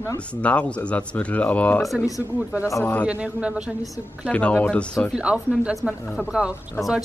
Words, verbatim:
Ne? Das ist ein Nahrungsersatzmittel, aber... Das ist ja nicht so gut, weil das für die Ernährung dann wahrscheinlich nicht so clever, genau, wenn man so viel aufnimmt, als man ja. verbraucht. Ja. Also